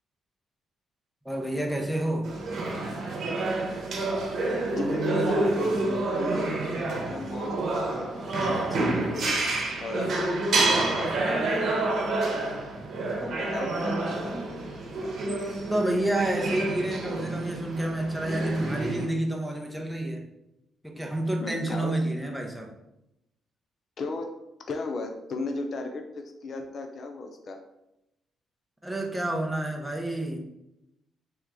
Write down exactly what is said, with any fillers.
और भैया कैसे हो? तो भैया ऐसे ही गिरे, कम से कम ये सुन के हमें अच्छा लगा कि तुम्हारी जिंदगी तो मौज में चल रही है, क्योंकि हम तो टेंशनों में जी रहे हैं भाई साहब। क्यों? क्या हुआ? तुमने जो टारगेट फिक्स किया था क्या हुआ उसका? अरे क्या होना है भाई,